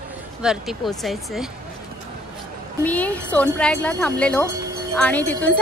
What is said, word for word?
वरती पोचायचंय। मी सोनप्रयागला थांबलेलो आणि तिथून